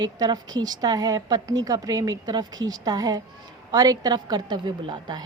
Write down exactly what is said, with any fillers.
एक तरफ खींचता है, पत्नी का प्रेम एक तरफ खींचता है और एक तरफ कर्तव्य बुलाता है।